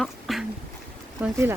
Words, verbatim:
บางทีล่ะ